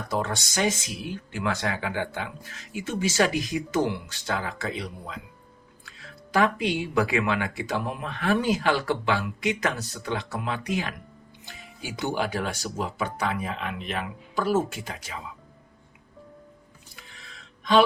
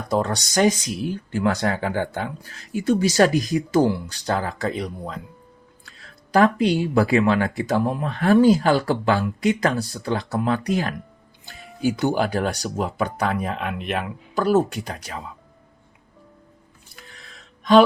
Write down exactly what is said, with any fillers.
atau resesi di masa yang akan datang itu bisa dihitung secara keilmuan. Tapi bagaimana kita memahami hal kebangkitan setelah kematian? Itu adalah sebuah pertanyaan yang perlu kita jawab. Hal